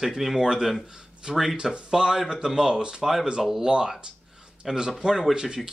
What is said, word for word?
take any more than three to five at the most. Five is a lot. And there's a point at which if you